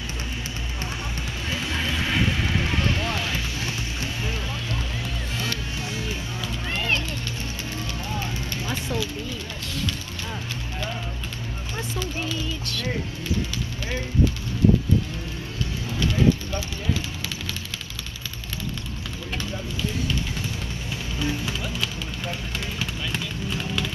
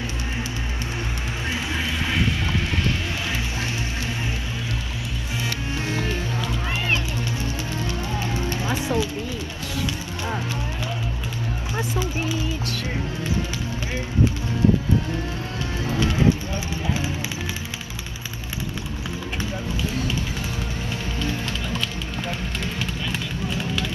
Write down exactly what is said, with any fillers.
Muscle Beach. Ah. Muscle Beach.